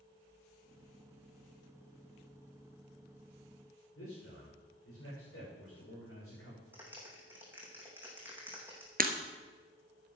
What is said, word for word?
This done, his next step was to organize a company.